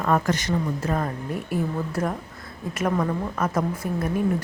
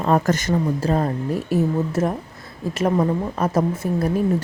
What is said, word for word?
ఆకర్షణ ముద్ర అండి. ఈ ముద్ర ఇట్లా మనము ఆ థంబ్ ఫింగర్ని